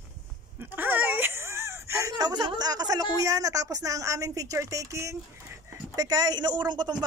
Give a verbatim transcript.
Hi! Tapos uh, kasalukuyan, natapos na ang aming picture taking. Teka, inuurong ko tong